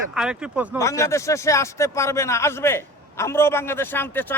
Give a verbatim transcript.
আরেকটি প্রশ্ন, বাংলাদেশে সে আসতে পারবে না, আসবে, আমরাও বাংলাদেশে আনতে চাই।